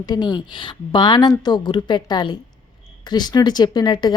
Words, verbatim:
ఇంటిని బాణంతో గురిపెట్టాలి. కృష్ణుడు చెప్పినట్టుగా